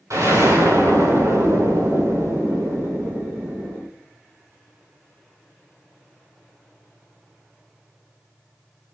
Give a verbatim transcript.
(no speech)